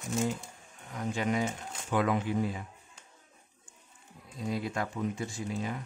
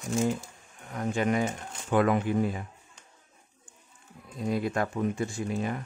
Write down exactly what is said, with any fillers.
Ini anjane bolong gini ya. Ini kita puntir sininya.